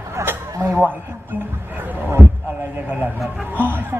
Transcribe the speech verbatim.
ไม่ไหวจริงๆโอ้อะไรจะขนาดนั้น